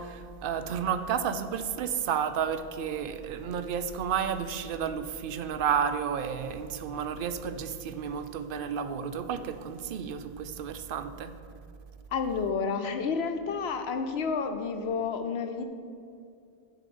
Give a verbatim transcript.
Uh, torno a casa super stressata perché non riesco mai ad uscire dall'ufficio in orario e insomma non riesco a gestirmi molto bene il lavoro. Tu hai qualche consiglio su questo versante? Allora, in realtà anch'io vivo una vita